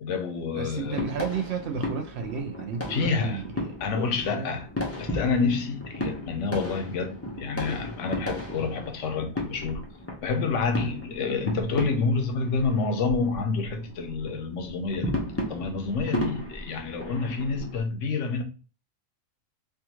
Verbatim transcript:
وجابوا بس الامتحانات دي فيها تدخلات خارجيه يعني فيها. انا ما قلتش لا، بس انا نفسي ان انا والله بجد يعني انا بحب الكوره، بحب اتفرج، بحب اشوف، بحب العدل. انت بتقول لي جمهور الزمالك دايما معظمه عنده حته المظلوميه دي. طب ما المظلوميه دي يعني لو قلنا في نسبه كبيره منها